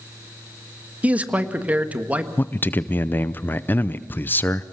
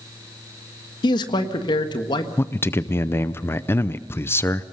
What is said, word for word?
He is quite prepared to wipe... I want you to give me a name for my enemy, please, sir.